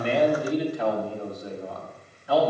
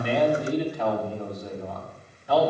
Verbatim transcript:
Man, you need to tell me, Hosea. Tell me.